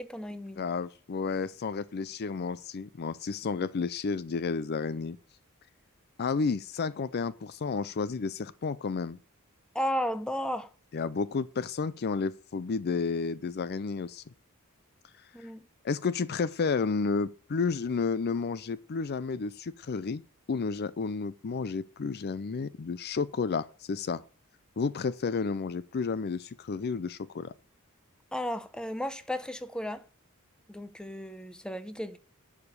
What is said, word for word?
Pendant une nuit. Grave. Ouais, sans réfléchir, moi aussi. Moi aussi, sans réfléchir, je dirais les araignées. Ah oui, cinquante et un pour cent ont choisi des serpents quand même. Ah, bah. Il y a beaucoup de personnes qui ont les phobies des, des araignées aussi. Mm. Est-ce que tu préfères ne plus ne, ne manger plus jamais de sucreries ou ne, ja- ou ne manger plus jamais de chocolat? C'est ça. Vous préférez ne manger plus jamais de sucreries ou de chocolat? Alors, euh, moi, je suis pas très chocolat, donc euh, ça va vite être.